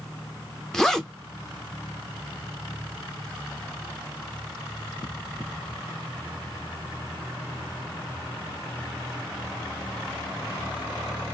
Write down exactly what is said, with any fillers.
(no speech)